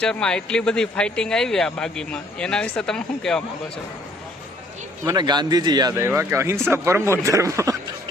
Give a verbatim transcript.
પિક્ચરમાં એટલી બધી ફાઇટિંગ આવી આ બાગીમાં, એના વિશે તમે શું કહેવા માંગો છો? મને ગાંધીજી યાદ આવ્યા કે અહિંસા પરમો ધર્મ.